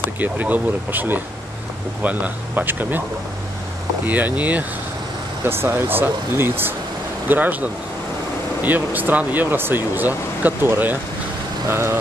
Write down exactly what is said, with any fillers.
Такие приговоры пошли буквально пачками, и они касаются лиц, граждан стран Евросоюза, которые